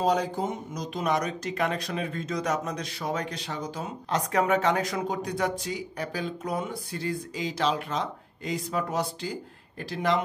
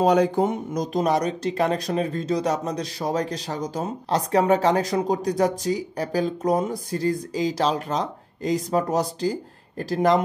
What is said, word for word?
আসসালামু আলাইকুম নতুন আরো একটি কানেকশনের ভিডিওতে আপনাদের সবাইকে স্বাগতম। আজকে আমরা কানেকশন করতে যাচ্ছি Apple clone series eight ultra এই স্মার্ট ওয়াচটি। এটির নাম